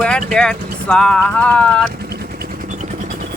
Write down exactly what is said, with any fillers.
แหวนแดนอีสาน